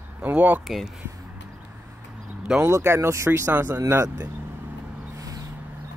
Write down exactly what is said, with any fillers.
I'm walking. Don't look at no street signs or nothing.